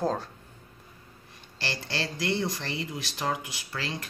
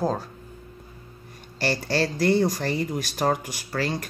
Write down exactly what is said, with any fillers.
four. At at day of Eid we start to sprinkle